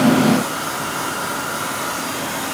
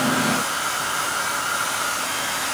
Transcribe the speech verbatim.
(no speech)